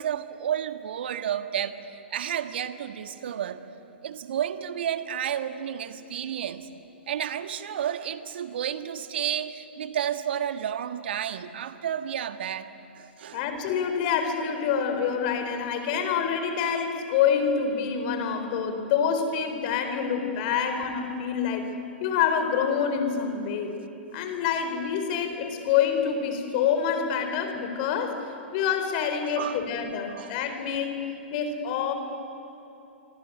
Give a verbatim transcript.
a whole world of depth I have yet to discover. It's going to be an eye opening experience, and I'm sure it's going to stay with us for a long time after we are back. Absolutely, absolutely, you're, you're right, and I can already tell it's going to be one of those, those trips that you look back on and feel like you have a grown in some way. And like we said, it's going to be so much better because we are sharing it together. That make makes all